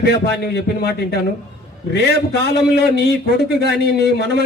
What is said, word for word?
నువ్వు చెప్పిన మాట వింటాను. రేపు కాలంలో నీ కొడుకు గాని నీ మనమ